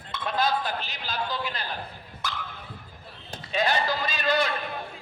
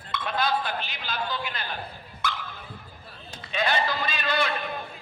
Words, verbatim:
बता तकलीफ लागतो की नाही लागतो.